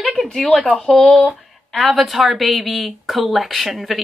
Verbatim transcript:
I could do like a whole Avatar baby collection video.